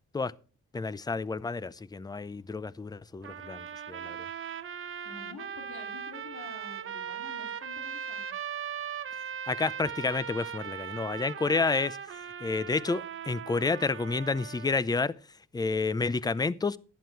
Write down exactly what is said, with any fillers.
todas penalizadas de igual manera, así que no hay drogas duras o drogas blandas, sería la verdad. No, porque aquí creo que la marihuana no está penalizada. Acá prácticamente puedes fumar en la calle. No, allá en Corea es, eh, de hecho, en Corea te recomiendan ni siquiera llevar eh, medicamentos